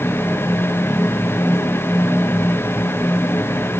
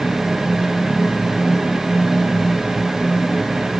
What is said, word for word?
(no speech)